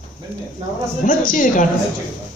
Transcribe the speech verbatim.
උනච්චේ කාට